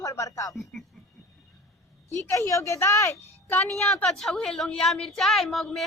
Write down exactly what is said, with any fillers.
बड़का की कहियो गे दाई कनिया तो छौहे लोंगिया मिर्चाई मग में